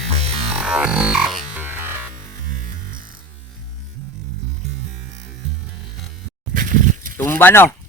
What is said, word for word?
Tumba no.